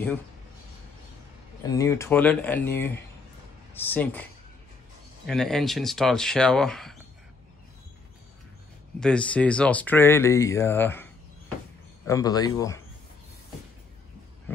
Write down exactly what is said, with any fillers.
A new toilet and new sink and an ancient style shower. This is Australia. Unbelievable.